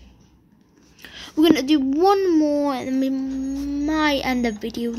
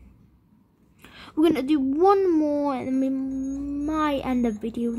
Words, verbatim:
We're gonna do one more and then we might end the video